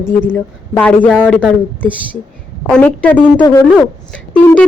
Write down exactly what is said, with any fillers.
দিয়ে দিল বাড়ি যাওয়ার এবার উদ্দেশ্যে। অনেকটা দিন তো হলো, তিনটে